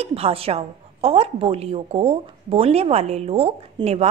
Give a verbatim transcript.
भाषाओं और बोलियों को बोलने वाले लोग निवास